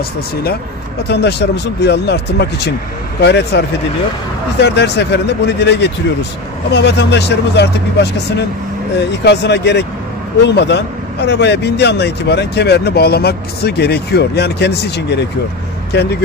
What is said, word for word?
vasıtasıyla vatandaşlarımızın duyarlılığını arttırmak için gayret sarf ediliyor. Bizler de her seferinde bunu dile getiriyoruz. Ama vatandaşlarımız artık bir başkasının e, ikazına gerek olmadan arabaya bindiği andan itibaren kemerini bağlaması gerekiyor. Yani kendisi için gerekiyor. Kendi